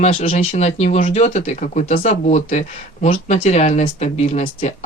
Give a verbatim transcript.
Женщина от него ждет этой какой-то заботы, может, материальной стабильности.